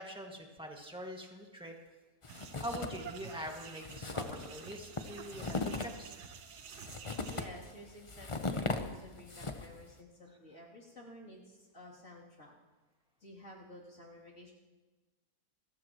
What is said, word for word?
with funny stories from the trip. How would you do you ever make this property a list to your trips? Yes, here's exactly what Sabrina covers instantly. Every summer needs a soundtrack. Do you have a go-to summer vacation?